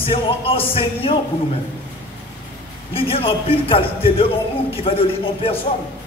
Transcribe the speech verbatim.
C'est un enseignant pour nous-mêmes. Il y a une pile qualité de un monde qui va de lui en personne.